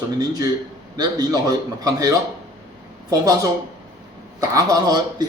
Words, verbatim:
上面捏住，你一捏落去咪噴氣咯，放翻鬆，打翻開啲